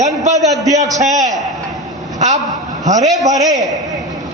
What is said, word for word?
जनपद अध्यक्ष है, अब हरे भरे